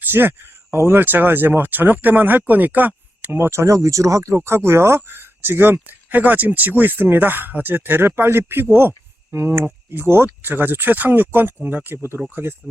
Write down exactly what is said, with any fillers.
없이 어, 오늘 제가 이제 뭐 저녁 때만 할 거니까 뭐 저녁 위주로 하도록 하고요. 지금 해가 지금 지고 있습니다. 이제 대를 빨리 피고 음, 이곳 제가 이제 최상류권 공략해 보도록 하겠습니다.